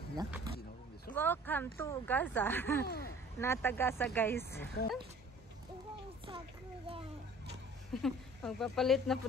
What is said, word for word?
Welcome to Gaza. Nata Gaza guys. Magpapalit na po.